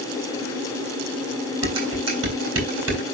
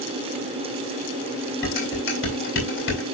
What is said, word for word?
(no speech)